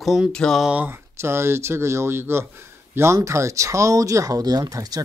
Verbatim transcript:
空调，在这个有一个阳台，超级好的阳台。这